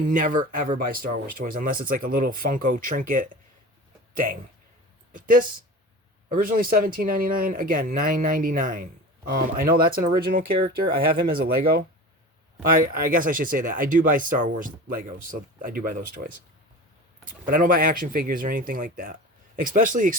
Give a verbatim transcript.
never ever buy Star Wars toys unless it's like a little Funko trinket thing. But this, originally seventeen ninety-nine, again nine ninety-nine. Um, I know that's an original character. I have him as a Lego. I, I guess I should say that. I do buy Star Wars Legos, so I do buy those toys. But I don't buy action figures or anything like that. Especially